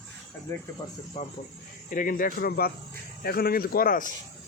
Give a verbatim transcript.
দেখতে পাচ্ছেন পাম্পল, এটা কিন্তু এখনো বাদ এখনো কিন্তু করা আছে।